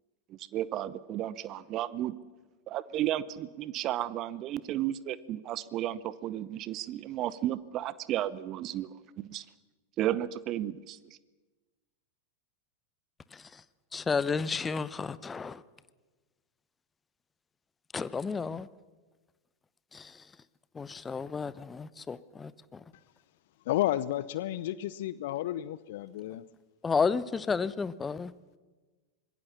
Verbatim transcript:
روزبه بعد خودم شهروند بود. بعد بگم تو این شهروندایی که روز به از خودم تا خودت نشستی یه مافیا رد کرده بازی رو. ترنتو خیلی دوست داشت. چالش کی میخواد؟ صدا میاد؟ مشتاق بعد من صحبت کن. آقا از بچه ها اینجا کسی بهار رو ریموف کرده؟ حالی تو چالش نمیخواد؟